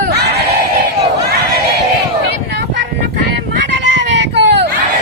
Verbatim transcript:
ಮಾಡಲೇಬೇಕು.